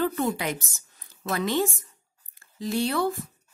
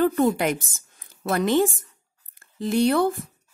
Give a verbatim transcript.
two types. One is Leo